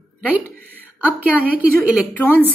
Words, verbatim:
Right. अब क्या है कि जो इलेक्ट्रॉन्स